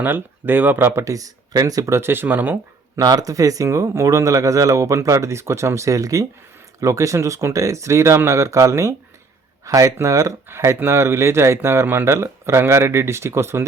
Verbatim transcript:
Channel దేవా properties. Friends ఇప్పుడు వచ్చేసి మనము నార్త్ ఫేసింగ్ మూడు వందల గజాల ఓపెన్ ప్లాట్ తీసుకొచ్చాము సేల్కి. లొకేషన్ చూసుకుంటే Sriram Nagar colony, Hayath Nagar Hayath Nagar village, Hayath Nagar mandal, Rangareddy district వస్తుంది.